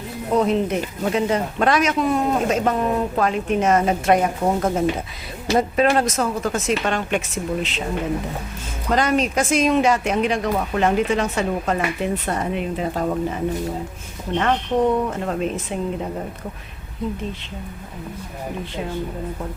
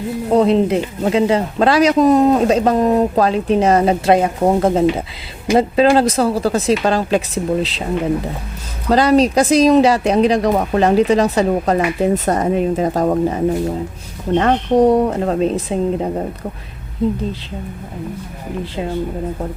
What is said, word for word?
O hindi. Maganda. Marami akong iba-ibang quality na nag-try ako. Ang gaganda. Nag, pero nagustuhan ko to kasi parang flexible siya. Ang ganda. Marami. Kasi yung dati, ang ginagawa ko lang, dito lang sa local natin, sa ano yung tinatawag na ano yung kunako, ano ba ba yung isang ginagamit ko. Hindi siya, ano, hindi siya magandang quality.